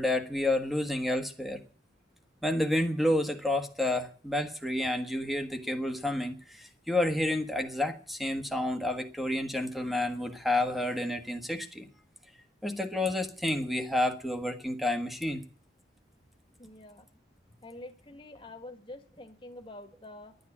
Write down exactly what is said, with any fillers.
that we are losing elsewhere. When the wind blows across the belfry and you hear the cables humming, you are hearing the exact same sound a Victorian gentleman would have heard in eighteen sixty. It's the closest thing we have to a working time machine. Yeah, and literally, I was just thinking about the